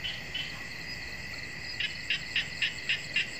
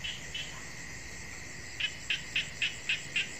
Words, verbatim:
(no speech)